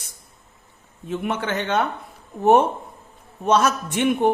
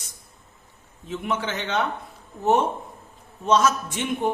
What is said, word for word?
युग्मक रहेगा वो वाहक जिन को